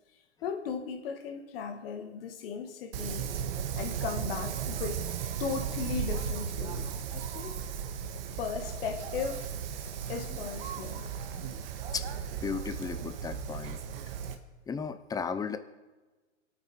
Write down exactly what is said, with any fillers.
Now, two people can travel the same city and come back with totally different feelings. I think perspective is personal. Beautifully put that point. You know, traveled